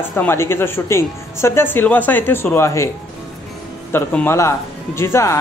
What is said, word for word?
मालिकेचं shooting सध्या सिल्वासा येथे सुरू आहे. तर तुम्हाला जिजा